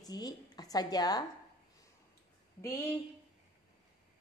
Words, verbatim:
saja di